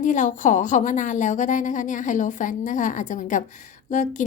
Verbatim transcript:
ที่เราขอเขามานานแล้วก็ได้นะคะเนี่ยไฮโลแฟนต์นะคะอาจจะเหมือนกับเลิกกิน